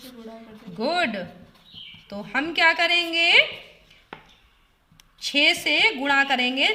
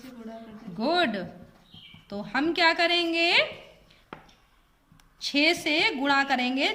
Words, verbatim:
Good. तो हम क्या करेंगे, छः से गुणा करेंगे